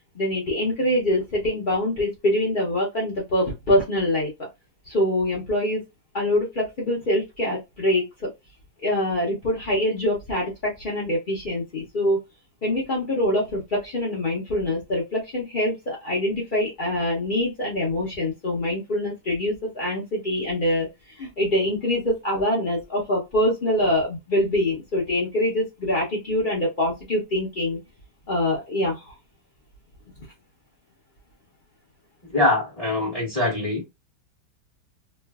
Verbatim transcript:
Then it encourages setting boundaries between the work and the per- personal life. So employees allowed flexible self-care breaks, uh, report higher job satisfaction and efficiency. So when we come to role of reflection and mindfulness, the reflection helps identify uh, needs and emotions. So mindfulness reduces anxiety and uh, it increases awareness of a personal uh, well-being. So it encourages gratitude and a positive thinking. Uh, yeah. Yeah, um, exactly.